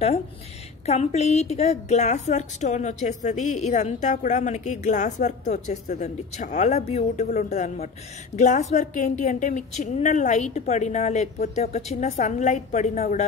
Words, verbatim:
Complete గా glass work stone వచ్చేస్తుంది. ఇదంతా కూడా మనకి గ్లాస్ వర్క్ తో వచ్చేస్తుందండి. చాలా బ్యూటిఫుల్ ఉంటుంది అనమాట. గ్లాస్ వర్క్ ఏంటి అంటే మీకు చిన్న లైట్ పడినా లేకపోతే ఒక చిన్న సన్ లైట్ పడినా కూడా